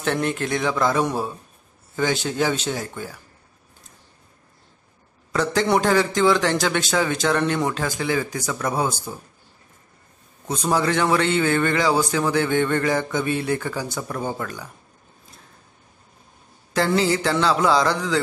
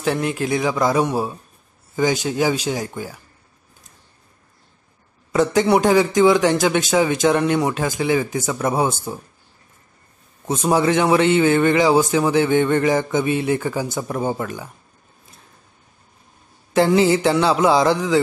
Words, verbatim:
त्यांनी केलेला प्रारंभ याविषयी ऐकूया। प्रत्येक मोठ्या व्यक्तीवर त्यांच्यापेक्षा विचारांनी मोठ्या असलेल्या व्यक्तीचा प्रभाव असतो। कुसुमाग्रजांवरही वेगवेगळ्या अवस्थेमध्ये वेगवेगळ्या कवी लेखकांचा प्रभाव पडला। त्यांनी त्यांना आपलं आराध्य